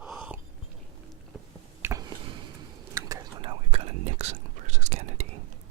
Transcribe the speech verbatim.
Okay, so now we've got a Nixon versus Kennedy